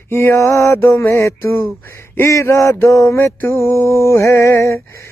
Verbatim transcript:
यादों में तू, इरादों में तू है।